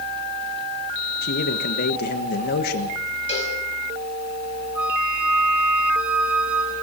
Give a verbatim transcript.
She even conveyed to him the notion